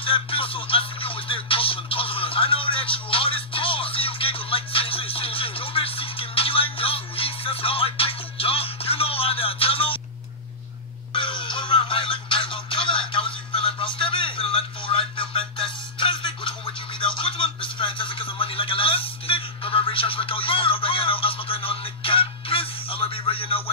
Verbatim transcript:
That pistol, I see you was there, puzzling, puzzling. I know that you hard as tissue. See you giggle like sin, sin, sin, sin. Your bitch seeking me like yo. He says I might pickle, yo. You know I got tell no. Turn around, right, like, come back. How was you feeling, bro? Step in. Feeling like four, I feel fantastic. Which one would you be, though? Which one? Mister Fantastic, cause the money like elastic. Remember, recharge, like, oh, you want the reggae, I smoking on the campus. I'ma be real, you know what?